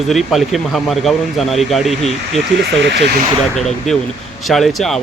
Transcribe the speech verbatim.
जरी पालखी महामार्गावरून जाणारी गाडी ही येथील संरक्षक भिंतीला धडक देऊन शाळेच्या